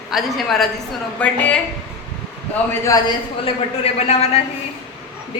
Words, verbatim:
આજે છે મારા જીસુનો બર્થડે, તો અમે જો આજે છોલે ભટુરે બનાવવાના છીએ,